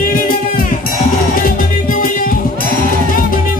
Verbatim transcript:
(no speech)